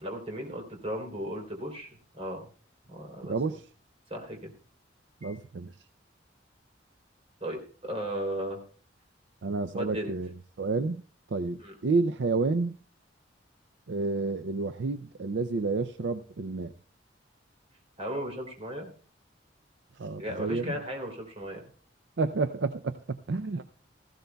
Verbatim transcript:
انا قلت مين؟ قلت ترامب وقلت بوش. اه هو ده بس. بوش. صح كده. بس يا باشا. طيب آه انا ودي اسالك انت. سؤال. طيب مم. ايه الحيوان آه، الوحيد الذي لا يشرب الماء؟ حيوان ما بيشربش ميه؟ اه يعني مفيش تخيل. كائن حي ما بيشربش ميه.